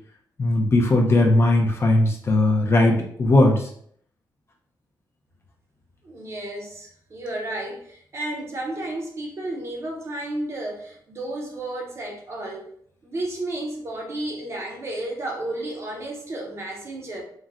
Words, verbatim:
mm, before their mind finds the right words. Yes, you are right. And sometimes people never find uh, those words at all, which makes body language the only honest uh, messenger.